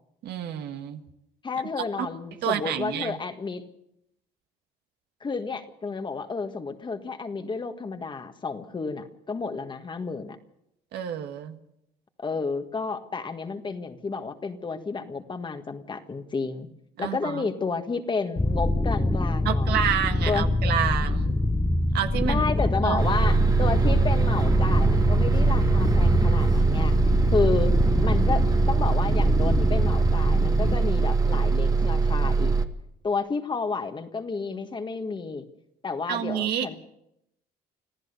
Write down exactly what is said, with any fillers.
อืมแค่เธอนอนตัสมวไหนอ่ะมุติว่าเธอแอดมิดคือเนี่ยกำลังจะบอกว่าเออสมมติเธอแค่แอดมิดด้วยโรคธรรมดาสองคืนอ่ะก็หมดแล้วนะห้าหมื่นอ่ะเออเออก็แต่อันเนี้ยมันเป็นอย่างที่บอกว่าเป็นตัวที่แบบงบประมาณจำกัดจริงๆแล้วก็จะอ่าฮะมีตัวที่เป็นงบกลางๆหน่อยเอากลางตัวอ่ะเอากลางเอาที่มันได้แต่จะบอกว่าตัวที่เป็นเหมาจ่ายมันก็ไม่ได้ราคาแพงขนาดนั้นเนี่ยคือมันก็ต้องบอกว่าอย่างตัวที่เป็นเหมาจ่ายมันก็จะมีแบบหลายเลนส์ราคาอีกตัวที่พอไหวมันก็มีไม่ใช่ไม่มีแต่ว่าเดี๋ยวเอางี้ ฉัน